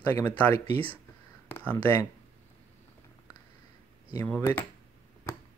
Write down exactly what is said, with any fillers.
like a metallic piece, and then you move it